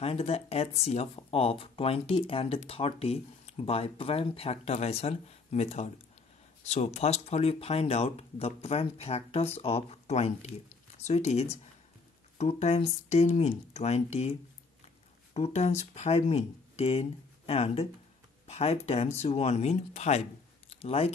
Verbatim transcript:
Find the H C F of twenty and thirty by prime factorization method. So first of all we find out the prime factors of twenty. So it is two times ten mean twenty, two times five mean ten, and five times one mean five. Like